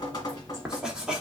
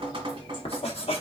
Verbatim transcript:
(no speech)